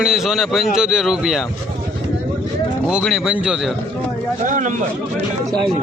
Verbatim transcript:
ઓગણીસો ને પંચોતેર રૂપિયા ઓગણી પંચોતેર.